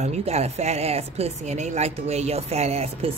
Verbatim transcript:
Um, you got a fat ass pussy and they like the way your fat ass pussy